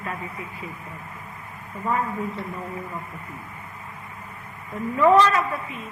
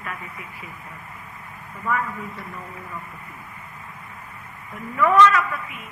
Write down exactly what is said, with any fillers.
That is Kshetra. The one who is the knower of the field. The knower of the field